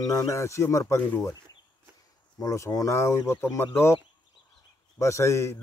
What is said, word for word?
Nana siya marpangduan. Malosona wi botom madok basay